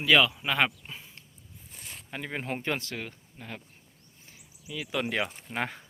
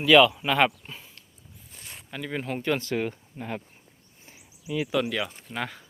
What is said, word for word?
เดียวนะครับอันนี้เป็นหงส์จ้วนซื้อนะครับนี่ต้นเดียวนะ